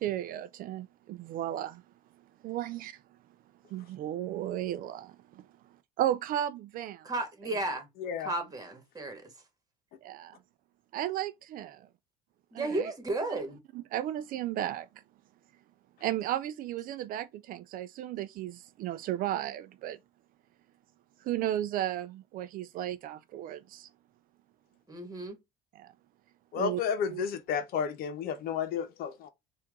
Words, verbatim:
There you go, ten. Voila. Voila. Voila. Oh, Cobb Vanth. Co- yeah, yeah, Cobb Vanth. There it is. Yeah, I liked him. Yeah, I he was good. I want to see him back. And obviously, he was in the Bacta tank, so I assume that he's, you know, survived. But who knows uh, what he's like afterwards? Mm-hmm. Yeah. Well, if we ever visit that part again, we have no idea what the fuck's going on.